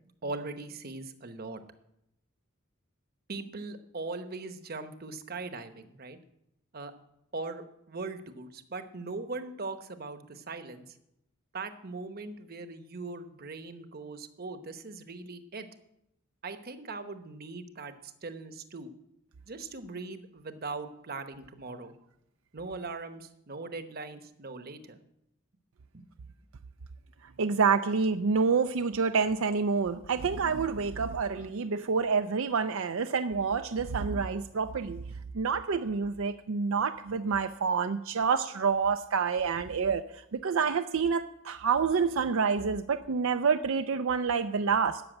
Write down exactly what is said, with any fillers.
already says a lot. People always jump to skydiving, right? Uh, or world tours, but no one talks about the silence. That moment where your brain goes, oh, this is really it. I think I would need that stillness too, just to breathe without planning tomorrow. No alarms, no deadlines, no later. Exactly, no future tense anymore. I think I would wake up early before everyone else and watch the sunrise properly. Not with music, not with my phone, just raw sky and air. Because I have seen a thousand sunrises but never treated one like the last.